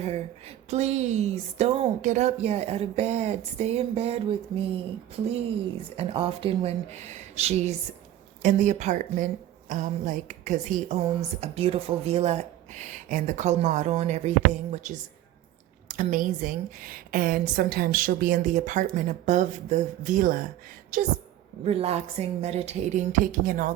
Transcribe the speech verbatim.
her, please don't get up yet out of bed, stay in bed with me, please. And often when she's in the apartment, um, like, because he owns a beautiful villa and the colmado and everything, which is amazing. And sometimes she'll be in the apartment above the villa, just relaxing, meditating, taking in all